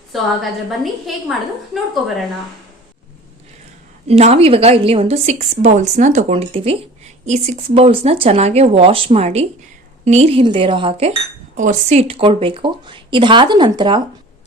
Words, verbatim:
So ಹಾಗಾದ್ರೆ ಬನ್ನಿ ಹೇಗ್ ಮಾಡೋದು ನೋಡ್ಕೊ ಬರೋಣ. ನಾವಿವಾಗ ಇಲ್ಲಿ ಒಂದು ಸಿಕ್ಸ್ ಬೌಲ್ಸ್ ನ ತಗೊಂಡಿದ್ದೀವಿ. ಈ ಸಿಕ್ಸ್ ಬೌಲ್ಸ್ ನ ಚೆನ್ನಾಗಿ ವಾಶ್ ಮಾಡಿ ನೀರ್ ಇಲ್ದೇ ಇರೋ ಹಾಗೆ ಒರೆಸಿ ಇಟ್ಕೊಳ್ಬೇಕು. ಇದಾದ ನಂತರ